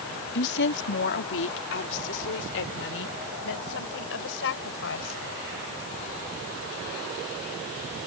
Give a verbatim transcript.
You sense more awake out of Cicely's egg money meant something of a sacrifice.